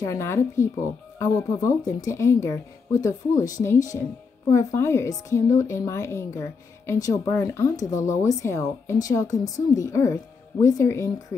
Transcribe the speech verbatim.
are not a people, I will provoke them to anger with a foolish nation. For a fire is kindled in my anger, and shall burn unto the lowest hell, and shall consume the earth with her increase.